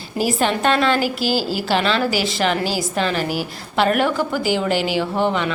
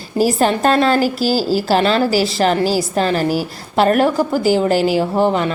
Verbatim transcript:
నీ సంతానానికి ఈ కనాను దేశాన్ని ఇస్తానని పరలోకపు దేవుడైన యెహోవా